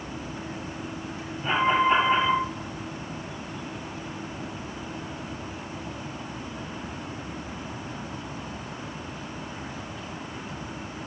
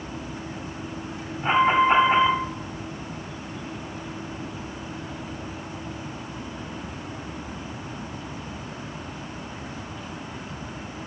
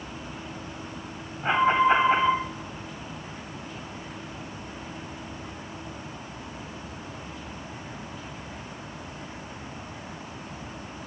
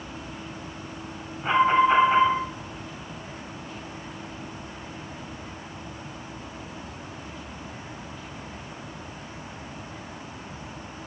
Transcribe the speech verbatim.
(no speech)